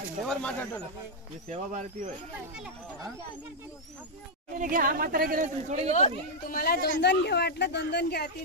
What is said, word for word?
ఎవరు మాట్లాడుతున్నారు ఈ సేవా భారతి तुम्हाला दोन दोन घे वाटलं दोन दोन घ्या.